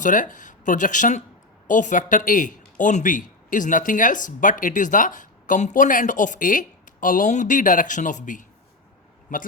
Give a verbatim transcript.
answer है projection of vector A on B is nothing else but it is the component of A along the direction of B.